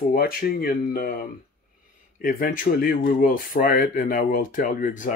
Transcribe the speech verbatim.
for watching, and um, eventually we will fry it and I will tell you exactly